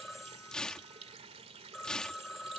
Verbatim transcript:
(no speech)